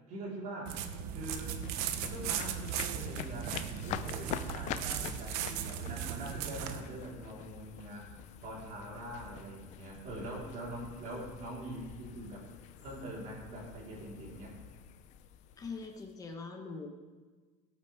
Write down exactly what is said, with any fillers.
พี่ก็คิดว่าคือเรื่องการเป็นเรื่องมาด้านแก้ปัญหาเรื่องลองเนี่ยตอนลาล่าอะไรอย่างเงี้ยเออแล้วแล้วน้องแล้วน้องมีที่แบบเพิ่มเติมไหมแบบไอเดียเจ๋งๆเนี้ยไอเดียเจ๋งๆแล้วหนู